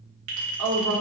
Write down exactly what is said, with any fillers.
Oh,